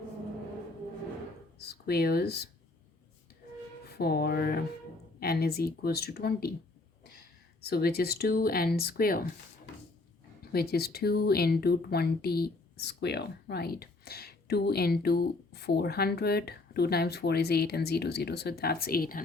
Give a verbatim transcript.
squares for n is equals to twenty. So which is two n square, which is two into twenty square, right? two into four hundred, two times four is eight and zero, zero, so that's eight hundred.